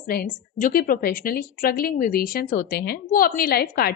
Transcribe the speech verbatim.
friends जो कि professionally struggling musicians होते हैं वो अपनी लाइफ काट